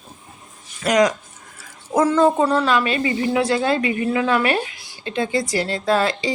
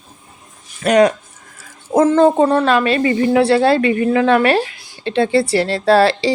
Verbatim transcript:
অন্য কোনো নামে বিভিন্ন জায়গায় বিভিন্ন নামে এটাকে চেনে। তা